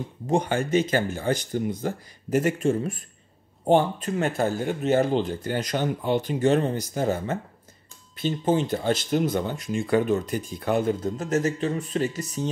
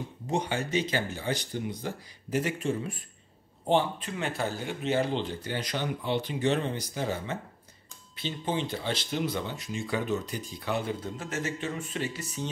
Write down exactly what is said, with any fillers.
bu haldeyken bile açtığımızda dedektörümüz o an tüm metallere duyarlı olacaktır. Yani şu an altın görmemesine rağmen pinpoint'i açtığım zaman, şunu yukarı doğru tetiği kaldırdığımda dedektörümüz sürekli sinyal